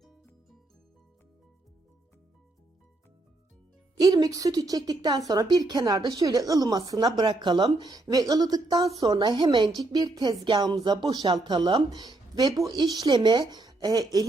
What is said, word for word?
İrmik sütü çektikten sonra bir kenarda şöyle ılımasına bırakalım ve ılıdıktan sonra hemencik bir tezgahımıza boşaltalım ve bu işlemi e,